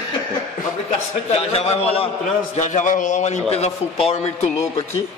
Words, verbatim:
Aplicação já, já vai rolar, já já vai rolar uma limpeza é. full power muito louco aqui.